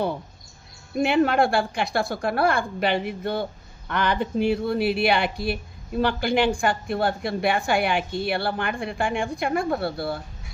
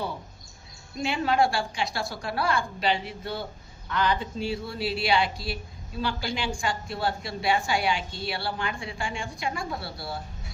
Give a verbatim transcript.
ಇನ್ನೇನು ಮಾಡೋದು, ಅದು ಕಷ್ಟ ಸುಖನೋ ಅದಕ್ಕೆ ಬೆಳೆದಿದ್ದು ಅದಕ್ಕೆ ನೀರು ನೀಡಿ ಹಾಕಿ ಈ ಮಕ್ಕಳನ್ನ ಹೆಂಗೆ ಸಾಕ್ತೀವೋ ಅದಕ್ಕೆ ಒಂದು ಬೇಸಾಯ ಹಾಕಿ ಎಲ್ಲ ಮಾಡಿದ್ರೆ ತಾನೇ ಅದು ಚೆನ್ನಾಗಿ ಬರೋದು.